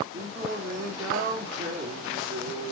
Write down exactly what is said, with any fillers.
People lay down crazy.